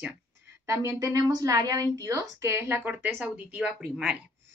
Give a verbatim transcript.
También tenemos la área veintidós, que es la corteza auditiva primaria.